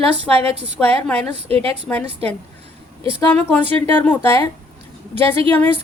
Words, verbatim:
Plus five x square minus eight x minus ten. इसका हमें constant term होता है, जैसे कि हमें